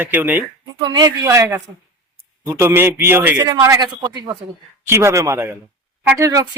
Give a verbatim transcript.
কেউ নেই? দুটো মেয়ে বিয়ে হয়ে গেছে। দুটো মেয়ে বিয়ে হয়ে গেছে? ছেলে মারা গেছে পঁচিশ বছর। কিভাবে মারা গেল? হার্টের রোগ।